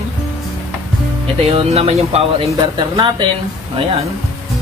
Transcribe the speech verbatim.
Ito yun naman yung power inverter natin. Ayan.